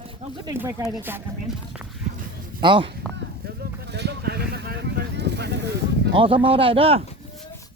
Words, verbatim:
ต้องก็ดึงไปไกลจะจากคอมเมนต์เอาเอาสมอได้เด้อ